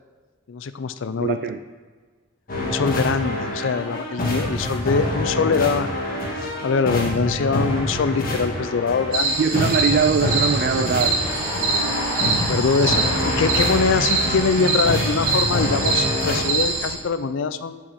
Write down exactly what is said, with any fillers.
Yo no sé cómo estarán ahorita. Un sol grande, o sea, el, el sol de un sol era, a ver, la redundancia, un sol literal, pues dorado, grande. Y es una amarilla dorada, es una moneda dorada. Me acuerdo de eso. ¿Qué, qué moneda sí tiene bien rara? De una forma, digamos, pues casi todas las monedas son